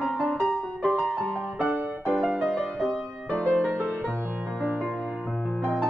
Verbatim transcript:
(no speech)